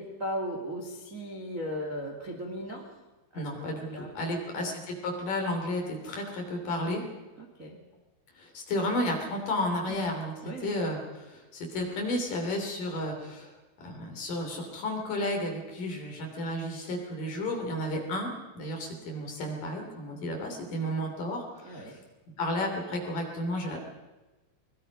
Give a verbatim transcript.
Pas aussi euh, prédominant? Non, pas du tout. À, à cette époque-là, l'anglais était très très peu parlé. Okay. C'était vraiment il y a trente ans en arrière. C'était oui. euh, le premier. Il y avait sur, euh, sur, sur trente collègues avec qui j'interagissais tous les jours, il y en avait un, d'ailleurs c'était mon senpai, comme on dit là-bas, c'était mon mentor. Il parlait à peu près correctement.